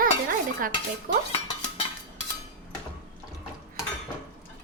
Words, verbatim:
ಅದನ್ನು ಇದಕ್ಕೆ ಹಾಕಬೇಕು.